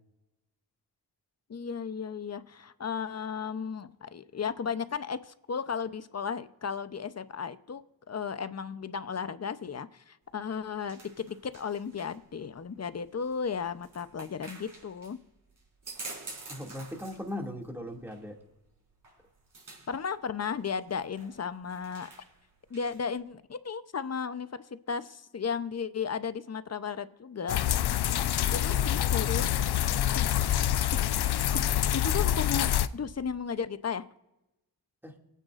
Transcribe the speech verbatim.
Iya iya iya, mmm, ya kebanyakan ekskul kalau di sekolah kalau di SMA itu, eee, emang bidang olahraga sih ya, eee, dikit-dikit olimpiade. Olimpiade itu ya mata pelajaran gitu. Oh, berarti kamu pernah dong ikut olimpiade? Pernah pernah diadain sama diadain ini, sama universitas yang di ada di Sumatera Barat juga. Seru sih, seru. Itu tuh bukannya dosen yang mengajar kita ya?